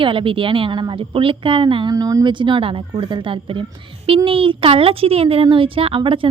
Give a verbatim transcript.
വല്ല ബിരിയാണി അങ്ങനെ മതി. പുള്ളിക്കാരൻ അങ്ങനെ നോൺ വെജിനോടാണ് കൂടുതൽ താല്പര്യം. പിന്നെ ഈ കള്ളച്ചിരി എന്തിനാന്ന് ചോദിച്ചാൽ അവിടെ